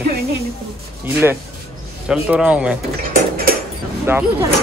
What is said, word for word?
ले चल तो रहा हूँ मैं।